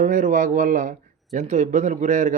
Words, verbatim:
కొరమేరు వాగు వల్ల ఎంతో ఇబ్బందులకు గురయ్యారు.